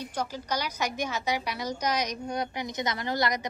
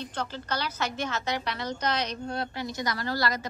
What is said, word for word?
chocolate colour, side দিয়ে হাতার প্যানেলটা এইভাবে আপনার নিচে দামানো লাগাতে